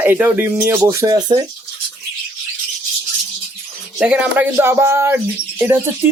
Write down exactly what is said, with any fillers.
এটাও ডিম নিয়ে বসে আছে। দেখেন আমরা কিন্তু আবার এটা হচ্ছে